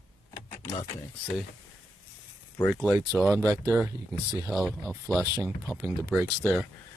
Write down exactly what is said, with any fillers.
Nothing, see? Brake lights are on back there. You can see how I'm flashing, pumping the brakes there.